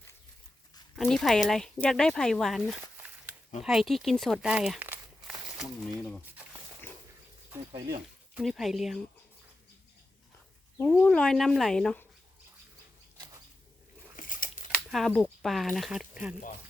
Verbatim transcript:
อันนี้ไผ่อะไรอยากได้ไผ่หวานนะไผ่ที่กินสดได้อ่ะตรงนี้แล้วก็นี่ไผ่เลี้ยงนี่ไผ่เลี้ยงโอ้ลอยน้ำไหลเนาะพาบุกป่านะคะทุกท่าน